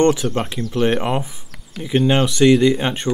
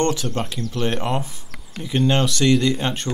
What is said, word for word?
Water backing plate off. You can now see the actual